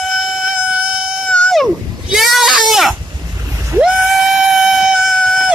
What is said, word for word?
Yeah!